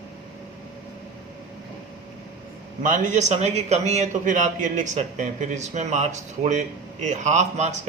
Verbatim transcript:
मान लीजिए समय की कमी है तो फिर आप ये लिख सकते हैं, फिर इसमें मार्क्स थोड़े हाफ मार्क्स